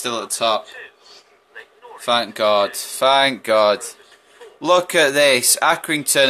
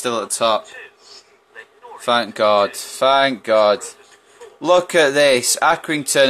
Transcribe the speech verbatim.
Still at the top. Thank God. Thank God. Look at this. Accrington